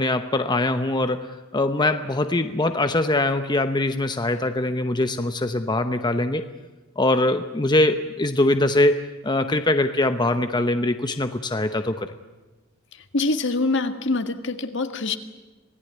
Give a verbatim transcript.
यहाँ पर आया हूँ और अ, मैं बहुत ही बहुत आशा से आया हूँ कि आप मेरी इसमें सहायता करेंगे, मुझे इस समस्या से बाहर निकालेंगे और मुझे इस दुविधा से अ, कृपया करके आप बाहर निकालें, मेरी कुछ न कुछ सहायता तो करें। जी, ज़रूर मैं आपकी मदद करके बहुत खुश